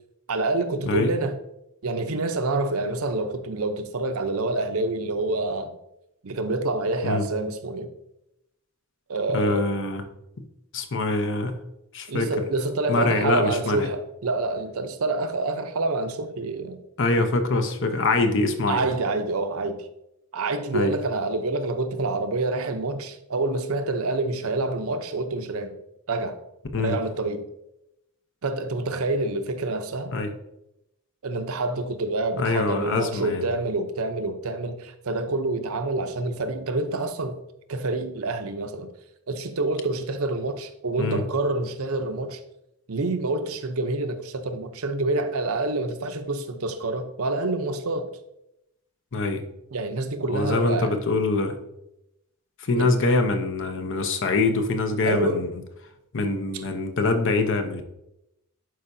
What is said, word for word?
على الاقل كنت تقول ايوه. لنا. يعني في ناس انا اعرف، يعني مثلا لو كنت لو بتتفرج على اللي هو الاهلاوي، اللي هو اللي كان بيطلع مع يحيى مم. عزام، اسمه ايه؟ آه آه اسمه ايه؟ مش لسه فاكر. لسه طالع في اخر مرعي؟ حلقه لا مع مش مرعي. نشوحه. لا لا، انت لسه طالع اخر اخر حلقه مع نشوحي. ايوه فاكره بس مش فاكر. عايدي، اسمه عايدي عايدي. عايدي اه عايدي. عايدي بيقول لك ايوه. انا اللي بيقول لك انا كنت في العربيه رايح الماتش، اول ما سمعت ان الاهلي مش هيلعب الماتش قلت مش راجع. راجع. راجع من مم. الطريق. فانت متخيل الفكره نفسها، ايوه. ان انت حد كنت قاعد بتحضر ايوه الماتش أزمة يعني. وبتعمل وبتعمل وبتعمل، فده كله يتعمل عشان الفريق. طب انت اصلا كفريق الاهلي مثلا، انت شفت قلت مش هتحضر الماتش وانت مم. مقرر مش هتحضر الماتش، ليه ما قلتش للجماهير انك مش هتحضر الماتش؟ عشان الجماهير على الاقل ما تدفعش فلوس في التذكره، وعلى الاقل مواصلات. ايوه. يعني الناس دي وزي كلها ما انت بقى. بتقول، في ناس جاية من من الصعيد، وفي ناس جاية ايوه. من من من بلاد بعيدة.